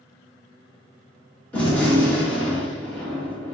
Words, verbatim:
(no speech)